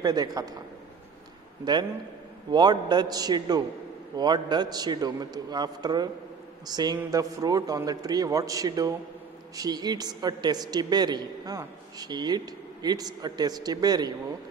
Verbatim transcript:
पे देखा था। Then what does she do, what does she do, after seeing the fruit on the tree, what she do? She eats a tasty berry. हाँ, she eat eats a tasty berry. वो